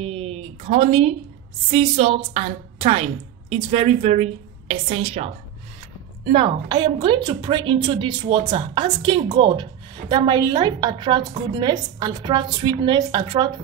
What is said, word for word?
honey, sea salt, and thyme. It's very, very essential. Now, I am going to pray into this water, asking God that my life attracts goodness, attracts sweetness, attracts